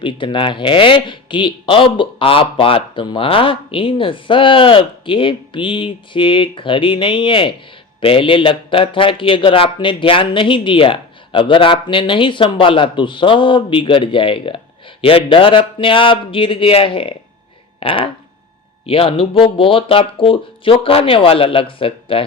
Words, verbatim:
इतना है कि अब आप आत्मा इन सब के पीछे खड़ी नहीं है। पहले लगता था कि अगर आपने ध्यान नहीं दिया, अगर आपने नहीं संभाला तो सब बिगड़ जाएगा। यह डर अपने आप गिर गया है। आ? यह अनुभव बहुत आपको चौंकाने वाला लग सकता है।